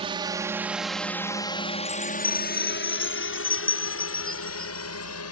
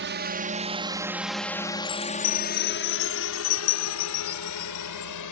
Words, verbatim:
(no speech)